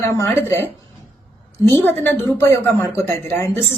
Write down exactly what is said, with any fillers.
ಮಾಡಿದ್ರೆ ನೀವ್ ಅದನ್ನ ದುರುಪಯೋಗ ಮಾಡ್ಕೋತಾ ಇದ್ದೀರಾ. And this